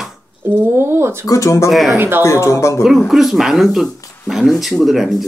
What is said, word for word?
오, 그거 좋은 방법이다. 네. 그게 좋은 방법. 그리고 그래서 많은 또 많은 친구들이 아닌지